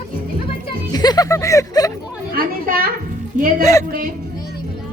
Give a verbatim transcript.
अनिता ये जरा पुढे.